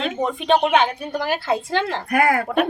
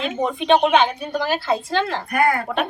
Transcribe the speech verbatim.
এই বরফিটা করবে, আগের দিন তোমাকে খাইছিলাম না? হ্যাঁ, ওটা